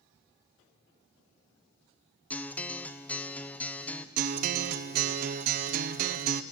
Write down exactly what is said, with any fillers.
(no speech)